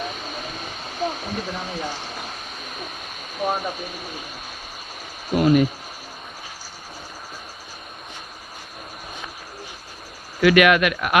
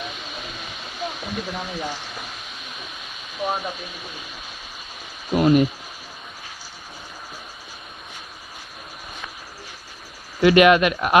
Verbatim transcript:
Hindi banana ya. Kau ada apa ini? Kau ni. Tu dia ada